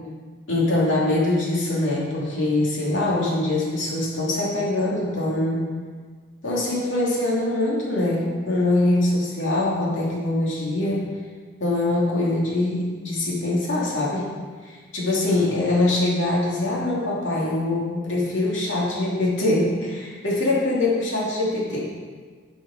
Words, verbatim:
Então dá medo disso, né? Porque, sei lá, hoje em dia as pessoas estão se apegando, estão estão se influenciando muito, né? Com a rede social, com a tecnologia. Então é uma coisa de, de se pensar, sabe? Tipo assim, ela chegar a dizer, ah, não, papai, eu prefiro o chat G P T, prefiro aprender com o chat G P T.